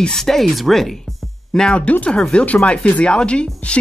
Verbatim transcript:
She stays ready. Now, due to her Viltrumite physiology, she